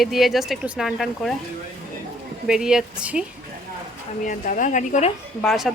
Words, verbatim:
দিয়ে জাস্ট একটু স্নান টান করে বেরিয়ে যাচ্ছি আমি আর দাদা গাড়ি করে। বারাসাত